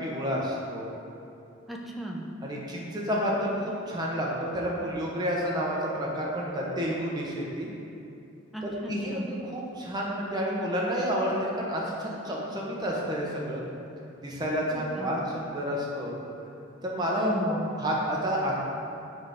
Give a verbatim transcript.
पिवळा असतो. अच्छा. आणि चिंचेचा भात तर खूप छान लागतो. त्याला पुलियोगरे असा नावाचा प्रकार म्हणतात. तेलुगू डिश आहे ती. तर अच्छा, तीही अच्छा. खूप छान म्हणजे आणि मुलांनाही आवडते कारण असं छान चमचमीत असतं हे सगळं. दिसायला छान, अच्छा. वास सुंदर असतो. तर मला हं, हं. भात आता